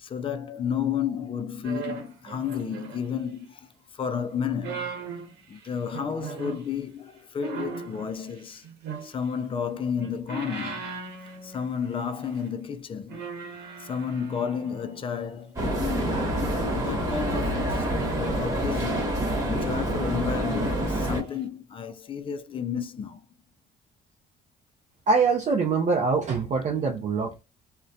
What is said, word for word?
so that no one would feel hungry even for a minute. The house would be filled with voices, someone talking in the corner, someone laughing in the kitchen, someone calling a child. That kind of rotating and joyful environment is something I seriously miss now. I also remember how important the bullock